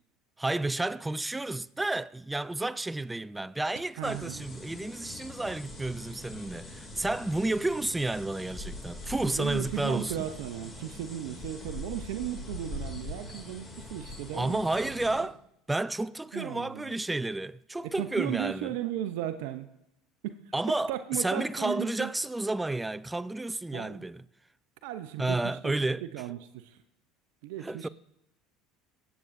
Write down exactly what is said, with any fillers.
Hayır Beşer'de konuşuyoruz da yani uzak şehirdeyim ben. Ben en yakın Ha. arkadaşım. Yediğimiz içtiğimiz ayrı gitmiyor bizim seninle. Sen bunu yapıyor musun yani bana gerçekten? Fuh sana yazıklar Yapacağım olsun. kral sana. Kimse bilmiyorsa yaparım. Oğlum senin mutluluğun önemli ya. Kız da mutlusun işte. Ben Ama hayır ya. Ben çok takıyorum abi böyle şeyleri. Çok E takıyorum takıyorum diye yani. söylemiyoruz zaten. Ama sen beni Takmasan söylemiyoruz. kandıracaksın o zaman yani. Kandırıyorsun yani beni. Kardeşim Ha geçmişte öyle. geçmişte kalmıştır. Geçmiş